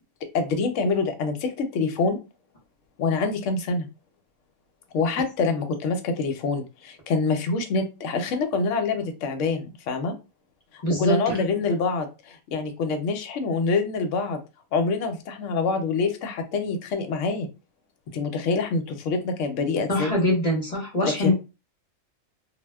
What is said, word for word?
قادرين تعملوا ده؟ أنا مسكت التليفون وأنا عندي كام سنة، وحتى لمّا كنت ماسكة تليفون كان ما فيهوش نت، آخرنا كنا بنلعب لعبة التعبان فاهمة، وكنا بالضبط نقعد كده. نرن لبعض، يعني كنا بنشحن ونرن لبعض، عمرنا ما فتحنا على بعض واللي يفتح على التاني يتخانق معاه، أنتِ متخيلة إحنا طفولتنا كانت بريئة صح إزاي؟ جدًا، صح، لكن واشحن